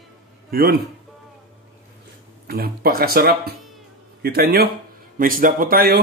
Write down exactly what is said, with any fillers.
Yun. Napakasarap. Kita nyo? May isda po tayo.